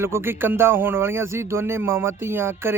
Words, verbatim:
ਕਿਉਂਕਿ ਕੰਧਾਂ ਹੋਣ ਵਾਲੀਆਂ ਸੀ। ਦੋਨੇ ਮਾਵਾਂ ਧੀਆਂ ਘਰੇ